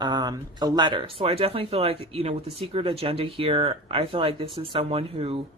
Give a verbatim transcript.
um, a letter. So I definitely feel like, you know, with the secret agenda here, I feel like this is someone who